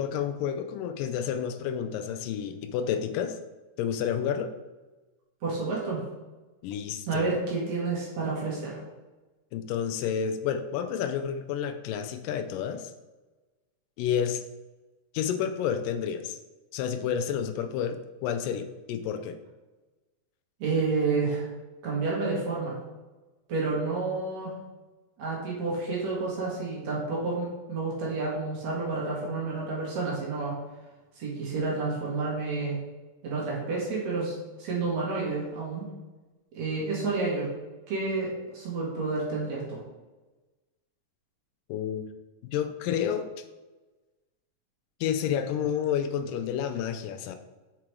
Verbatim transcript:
Acá un juego como que es de hacernos preguntas así hipotéticas. ¿Te gustaría jugarlo? Por supuesto. A Listo. ver, ¿qué tienes para ofrecer? Entonces, bueno, voy a empezar yo creo que con la clásica de todas. Y es, ¿qué superpoder tendrías? O sea, si pudieras tener un superpoder, ¿cuál sería? ¿Y por qué? Eh, cambiarme de forma, pero no a tipo objeto de cosas así. Tampoco m- me gustaría como usarlo para transformarme en otra persona, sino si quisiera transformarme en otra especie, pero s- siendo humanoide aún. Eh, eso haría yo. ¿Qué superpoder tendrías tú? Uf. Yo creo que sería como el control de la magia, ¿sabes?